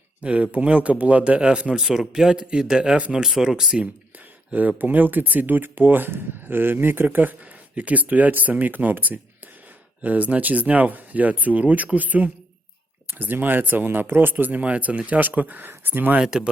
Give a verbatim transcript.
Помилка була ді еф нуль сорок п'ять і ді еф нуль сорок сім. Помилки ці йдуть по мікриках, які стоять в самій кнопці. Значить, зняв я цю ручку всю. Знімається вона просто, знімається не тяжко. Знімаєте